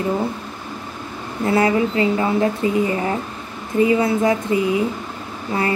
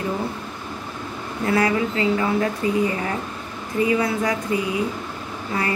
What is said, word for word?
zero. Then I will bring down the three here. three ones are three. nine